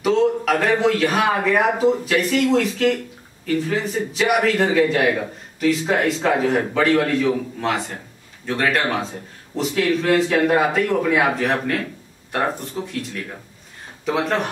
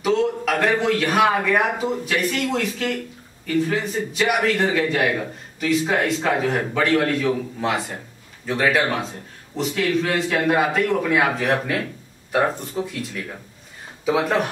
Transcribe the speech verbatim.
तो अगर वो यहाँ आ गया तो जैसे ही वो इसके इन्फ्लुएंस से जरा भी इधर गए जाएगा तो इसका इसका जो है बड़ी वाली जो मास है, जो ग्रेटर मास है, उसके इन्फ्लुएंस के अंदर आते ही वो अपने आप जो है अपने तरफ उसको खींच लेगा। तो मतलब